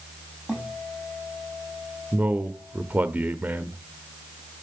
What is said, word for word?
"No," replied the ape-man.